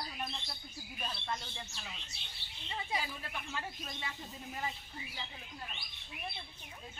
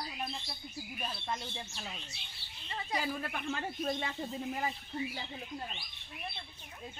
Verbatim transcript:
একটা কিছু দিতে হবে তাহলে ওটা ভালো হবে। নুনে তো আমাদের ছিল গ্লাস দিন মেলা খুন গ্লাস লেখা